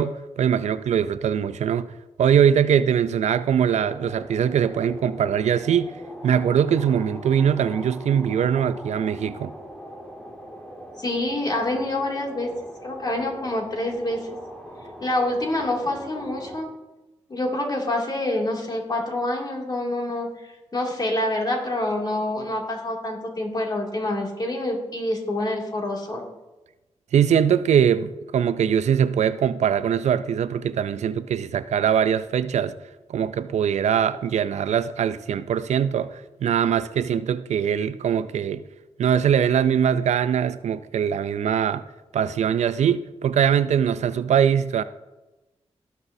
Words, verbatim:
pues imagino que lo disfrutas mucho, ¿no? Oye, ahorita que te mencionaba como la, los artistas que se pueden comparar y así, me acuerdo que en su momento vino también Justin Bieber, ¿no? Aquí a México. Sí, ha venido varias veces, creo que ha venido como tres veces. La última no fue hace mucho, yo creo que fue hace, no sé, cuatro años, no, no, no, no sé la verdad, pero no, no ha pasado tanto tiempo de la última vez que vino y, y estuvo en el Foro Sol. Sí, siento que como que yo sí se puede comparar con esos artistas porque también siento que si sacara varias fechas, como que pudiera llenarlas al cien por ciento. Nada más que siento que él como que no se le ven las mismas ganas, como que la misma pasión y así, porque obviamente no está en su país,